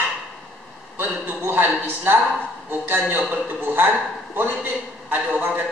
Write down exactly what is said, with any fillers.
pertubuhan Islam, bukannya pertubuhan politik. Ada orang kata